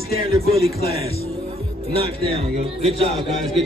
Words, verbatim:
Standard bully class. Knockdown, yo. Good job, guys. Good